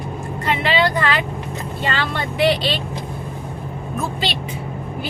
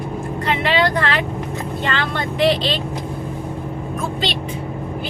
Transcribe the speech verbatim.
खंडाळा घाट यामध्ये एक गुपित